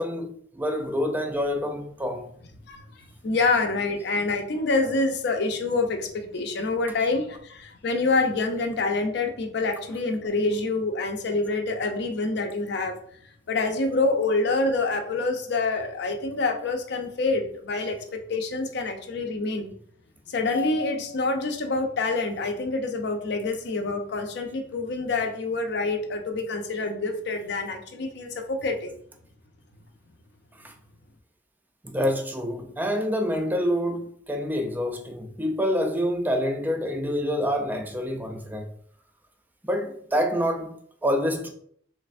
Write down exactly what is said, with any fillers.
where growth and joy come from. Yeah, right. And I think there's this uh, issue of expectation over time. When you are young and talented, people actually encourage you and celebrate every win that you have. But as you grow older, the applause that I think the applause can fade while expectations can actually remain. Suddenly, it's not just about talent. I think it is about legacy, about constantly proving that you were right uh, to be considered gifted than actually feel suffocating. That's true. And the mental load can be exhausting. People assume talented individuals are naturally confident, but that not always true.